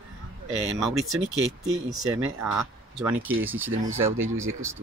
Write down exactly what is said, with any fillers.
eh, Maurizio Nichetti insieme a Giovanni Chesici del Museo degli Usi e Costumi.